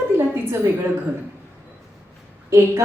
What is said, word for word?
तिला तिचं वेगळं घर. एका